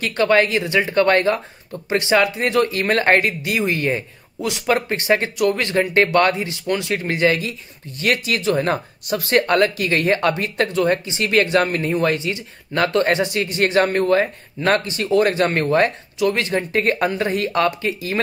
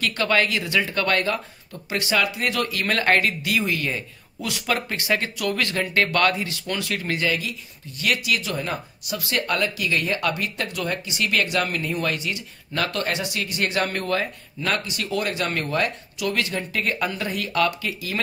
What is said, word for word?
कि कब आएगी, रिजल्ट कब आएगा। तो परीक्षार्थी ने जो ईमेल आईडी दी हुई है उस पर परीक्षा के चौबीस घंटे बाद ही रिस्पॉन्स शीट मिल जाएगी। ये चीज जो है ना सबसे अलग की गई है। अभी तक जो है किसी भी एग्जाम में नहीं हुआ ये चीज, ना तो एसएससी के किसी एग्जाम में हुआ है, ना किसी और एग्जाम में हुआ है। चौबीस घंटे के अंदर ही आपके ईमेल